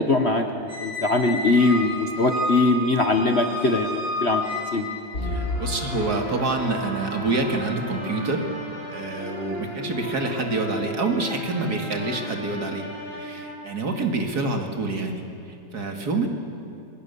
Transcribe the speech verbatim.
الموضوع معاك، أنت عامل إيه ومستواك إيه، مين علّمك كده يعني، احكِ لي عن التفاصيل دي. بُص، هو طبعًا أنا أبويا كان عنده كمبيوتر آآ، وما كانش بيخلّي حد يقعد عليه، أو مش حكاية ما بيخلّيش حد يقعد عليه، يعني هو كان بيقفله على طول يعني. ففي يوم